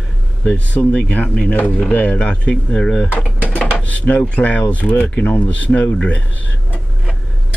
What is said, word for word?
there's something happening over there. I think there are snow plows working on the snowdrifts.